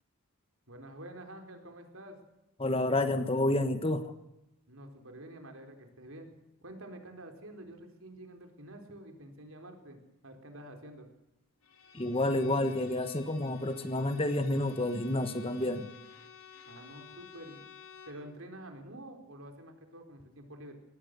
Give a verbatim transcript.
Buenas, buenas Ángel, ¿cómo estás? Hola Brian, ¿todo bien? ¿Y tú? No, súper bien y me alegra que estés bien. Cuéntame qué andas haciendo. Yo recién llegando al gimnasio y pensé en llamarte. A ver qué andas haciendo. Igual, igual, llegué hace como aproximadamente diez minutos al gimnasio también. Ah, no, súper. ¿Pero entrenas a menudo o lo haces más que todo como en tu tiempo libre?